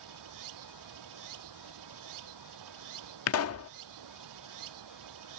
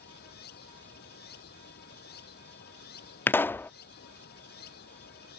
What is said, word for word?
(no speech)